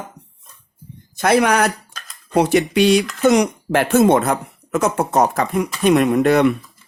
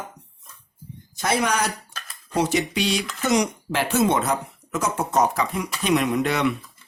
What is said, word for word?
ใช้มาหกเจ็ดปีเพิ่งแบตเพิ่งหมดครับแล้วก็ประกอบกลับให้ให้เหมือนเหมือนเดิม